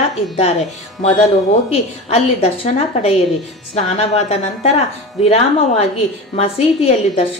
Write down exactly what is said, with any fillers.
ಇದ್ದಾರೆ. ಮೊದಲು ಹೋಗಿ ಅಲ್ಲಿ ದರ್ಶನ ಪಡೆಯಿರಿ. ಸ್ನಾನವಾದ ನಂತರ ವಿರಾಮವಾಗಿ ಮಸೀದಿಯಲ್ಲಿ ದರ್ಶನ